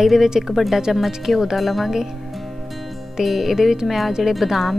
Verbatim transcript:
ਇਹਦੇ ਵਿੱਚ ਇੱਕ ਵੱਡਾ ਚਮਚ ਘਿਓ ਦਾ ਲਵਾਂਗੇ ਤੇ ਇਹਦੇ ਵਿੱਚ मैं आ जिहड़े बदाम